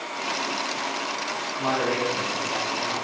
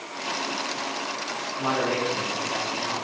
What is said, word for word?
Moderation.